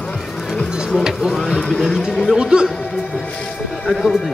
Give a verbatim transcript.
Avertissement pour le pénalité numéro deux. Accordé.